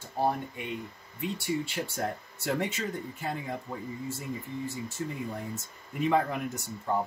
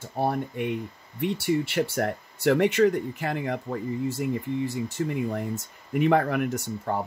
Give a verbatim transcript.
on a V two chipset. So make sure that you're counting up what you're using. If you're using too many lanes, then you might run into some problems.